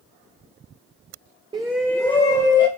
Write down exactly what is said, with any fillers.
(no speech)